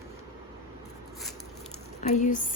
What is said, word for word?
I use